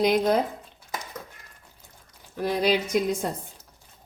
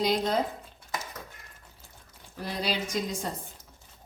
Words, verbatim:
Vinegar, red chilli sauce.